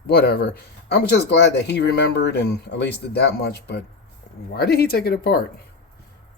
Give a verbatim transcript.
whatever. I'm just glad that he remembered and at least did that much, but why did he take it apart?